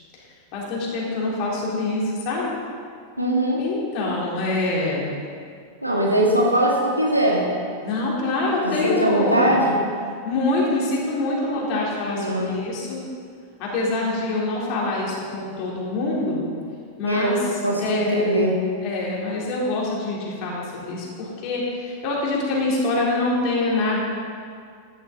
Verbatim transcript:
Bastante tempo que eu não falo sobre isso, sabe. Então, eh Não, mas aí só fala se tu quiser. Não, claro, Tu tenho sente à vontade? muito, me sinto muito à vontade de falar sobre isso, apesar de eu não falar isso com todo mundo, É, mas, posso eh entender. eh, mas eu gosto de de falar sobre isso, porque eu acredito que a minha história ela não tenha nada